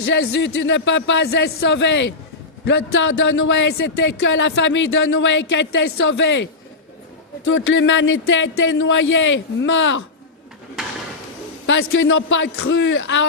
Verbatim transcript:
Jésus, tu ne peux pas être sauvé. Le temps de Noé, c'était que la famille de Noé qui était sauvée. Toute l'humanité était noyée, morte, parce qu'ils n'ont pas cru à